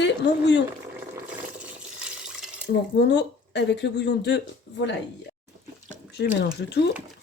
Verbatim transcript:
mon bouillon. Donc mon eau avec le bouillon de volaille. Je mélange le tout.